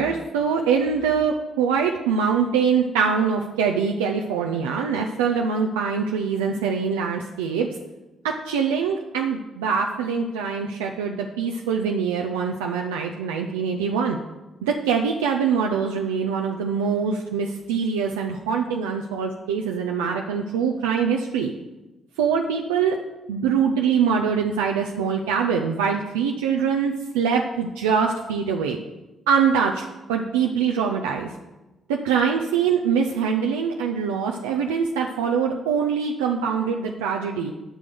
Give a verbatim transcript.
So, in the quiet mountain town of Caddy, California, nestled among pine trees and serene landscapes, a chilling and baffling crime shattered the peaceful veneer one summer night in nineteen eighty-one. The Caddy cabin murders remain one of the most mysterious and haunting unsolved cases in American true crime history. Four people brutally murdered inside a small cabin, while three children slept just feet away, untouched but deeply traumatized. The crime scene, mishandling, and lost evidence that followed only compounded the tragedy.